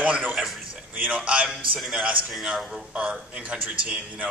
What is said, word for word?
I want to know everything. You know, I'm sitting there asking our, our in-country team, you know,